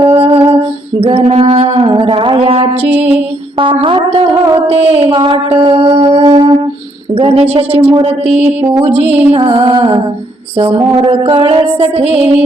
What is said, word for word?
गणरायाची पाहत होते वाट, गणेशाची मूर्ती पूजिन समोर कळस ठेवी